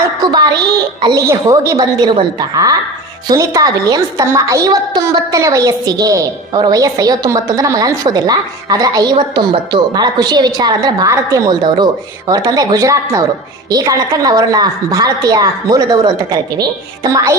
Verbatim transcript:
ನಾಲ್ಕು ಬಾರಿ ಅಲ್ಲಿಗೆ ಹೋಗಿ ಬಂದಿರುವಂತಹ ಸುನೀತಾ ವಿಲಿಯಮ್ಸ್ ತಮ್ಮ ಐವತ್ತೊಂಬತ್ತನೇ ವಯಸ್ಸಿಗೆ, ಅವರ ವಯಸ್ಸು ಐವತ್ತೊಂಬತ್ತು ಅಂತ ನಮಗೆ ಅನಿಸೋದಿಲ್ಲ, ಆದರೆ ಐವತ್ತೊಂಬತ್ತು ಬಹಳ ಖುಷಿಯ ವಿಚಾರ. ಅಂದರೆ ಭಾರತೀಯ ಮೂಲದವರು, ಅವರ ತಂದೆ ಗುಜರಾತ್ನವರು, ಈ ಕಾರಣಕ್ಕಾಗಿ ನಾವು ಅವರನ್ನ ಭಾರತೀಯ ಮೂಲದವರು ಅಂತ ಕರಿತೀವಿ. ತಮ್ಮ